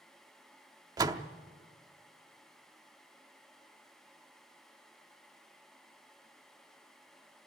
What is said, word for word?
(no speech)